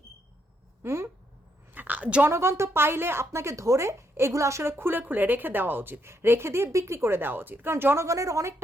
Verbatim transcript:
হুম জনগণ তো পাইলে আপনাকে ধরে এগুলো আসলে খুলে খুলে রেখে দেওয়া উচিত, রেখে দিয়ে বিক্রি করে দেওয়া উচিত, কারণ জনগণের অনেক